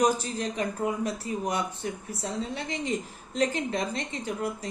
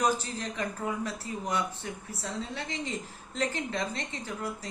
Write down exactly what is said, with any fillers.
जो चीजें कंट्रोल में थी वो आपसे फिसलने लगेंगी, लेकिन डरने की जरूरत नहीं।